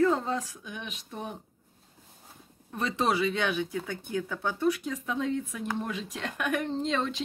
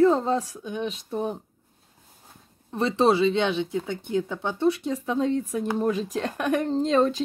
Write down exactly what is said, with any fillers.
Видела вас, что вы тоже вяжете такие-то потушки, остановиться не можете. Мне очень